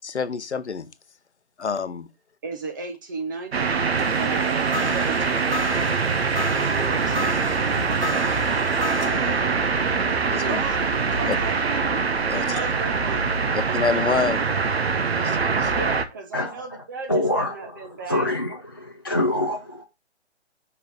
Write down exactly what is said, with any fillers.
seventy something. Um, Is it eighteen ninety? nineteen ninety-one. Because I know the judges have not been back. Three, two.